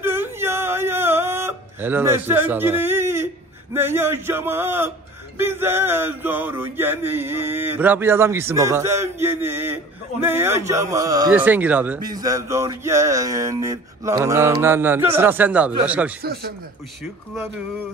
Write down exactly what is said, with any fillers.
dünyaya. Helal ne sevgili sana. Ne yaşamak bize zor gelir. Bırak bir adam gitsin baba. Ne sevgili ne yaşamak. Bir de sen gir abi. Bize zor gelir. Lan lan lan lan. Sıra sende abi. Başka bir şey. Işıkları